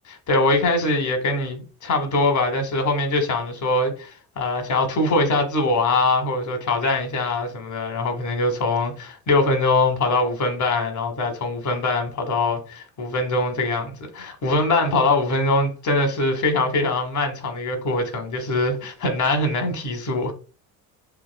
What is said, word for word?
对，我一开始也跟你差不多吧，但是后面就想着说，呃，想要突破一下自我啊，或者说挑战一下什么的，然后可能就从六分钟跑到五分半，然后再从五分半跑到五分钟这个样子。五分半跑到五分钟真的是非常非常漫长的一个过程，就是很难很难提速。